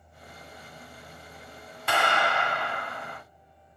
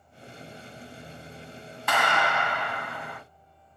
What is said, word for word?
(no speech)